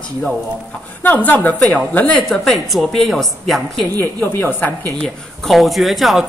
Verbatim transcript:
肌肉哦。好，那我们知道我们的肺哦，人类的肺左边有两片叶，右边有三片叶，口诀叫